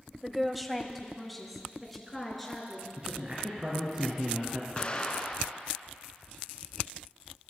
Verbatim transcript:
The girl shrank to cautious, but she cried sharply. There's an actual problem with making myself.